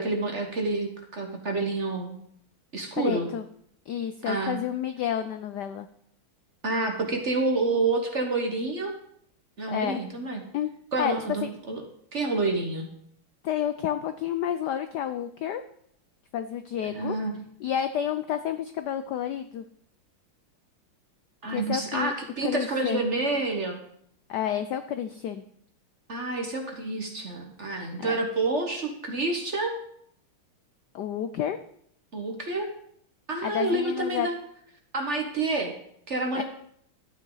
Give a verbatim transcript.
Aquele, mo- aquele ca- cabelinho escuro. Preto. Isso, eu fazia o Ah, Miguel na novela. ah, porque tem o, o outro que é loirinho. É loirinho É. também. Qual é É, o tipo assim, nome do... Quem é o loirinho? tem o que é um pouquinho mais louro, que é o Walker, que fazia o Diego. Ah, E aí tem um que tá sempre de cabelo colorido, que ai, esse não é o sei. Ah, que Cri- pinta de cabelo de Christian. vermelho. É, esse é o Christian. Ah, esse é o Christian. Ah, então era É. Poxo, Christian, O Walker, Hooker. a Ah, das eu lembro meninas também da. da a Maitê, que era a mulher.